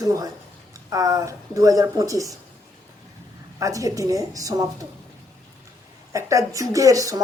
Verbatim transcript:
শুরু হয় আর দু হাজার পঁচিশ আজকের দিনে সমাপ্ত। একটা যুগের সমাপ্তি।